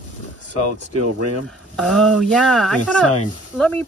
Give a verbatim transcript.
solid steel rim. Oh yeah, I kind of, let me